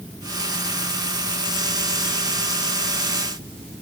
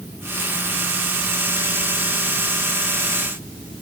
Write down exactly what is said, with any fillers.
(no speech)